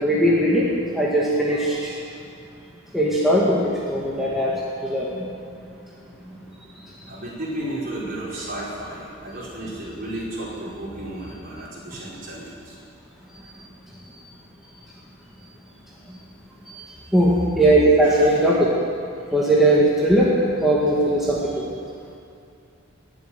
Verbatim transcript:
Have you been reading? I just finished a historical fiction novel that has deserved. I've been dipping into a bit of sci fi. I just finished a really thought provoking one about artificial intelligence. Oh, A I is a fascinating topic. Was it a thriller or more philosophical?